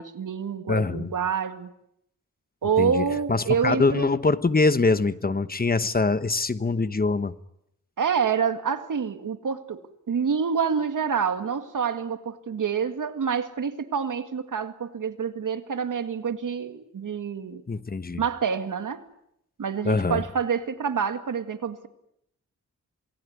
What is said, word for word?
língua, Aham, linguagem, entendi. ou Mas eu focado no invento. português mesmo, então, não tinha essa, esse segundo idioma. É, era assim, o portu... língua no geral, não só a língua portuguesa, mas principalmente no caso o português brasileiro, que era a minha língua de, de Entendi. materna, né? Mas a gente pode Aham. fazer esse trabalho, por exemplo,